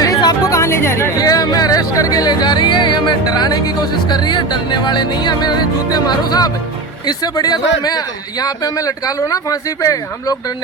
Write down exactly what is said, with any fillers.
आपको कहाँ ले जा रही है? ये हमें अरेस्ट करके ले जा रही है, ये हमें डराने की कोशिश कर रही है। डरने वाले नहीं है, हमें जूते मारो साहब, इससे बढ़िया तो मैं यहाँ पे हमें लटका लो ना फांसी पे, हम लोग डरने